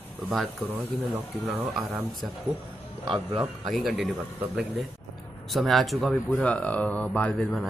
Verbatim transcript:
बात करूँगा कि मैं लॉक क्यों बना रहा हूँ, आराम से आपको आप ब्लॉग आगे कंटिन्यू करता हूँ तब तक ले। सो मैं आ चुका अभी पूरा बाल बेल बना